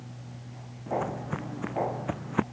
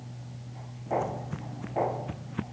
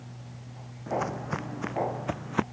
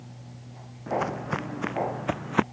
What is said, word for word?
(no speech)